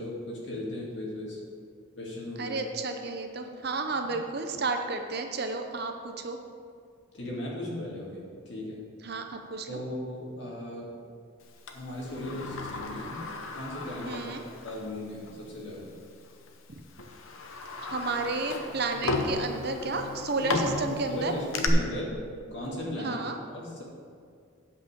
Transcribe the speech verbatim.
तो कुछ खेलते हैं क्विज विज, क्वेश्चन अरे होंगे। अच्छा किया ये तो। हाँ हाँ बिल्कुल स्टार्ट करते हैं, चलो आप पूछो। ठीक है, मैं पूछूं पहले, ओके ठीक है। हाँ आप पूछ लो। तो आ, हमारे सोलर सिस्टम में कौन से प्लैनेट हम्म के आसपास घूमते हैं सबसे ज़्यादा? हमारे प्लैनेट के अंदर क्या, सोलर सिस्टम के सोलर अंदर? सिस्टम के अंदर कौन से प्लैनेट के हाँ। आसपास